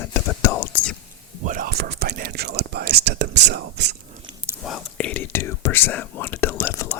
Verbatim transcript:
of adults would offer financial advice to themselves, while eighty-two percent wanted to live life